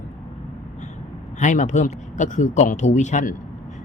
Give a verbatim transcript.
ให้มาเพิ่มก็คือกล่อง ทู วิชั่น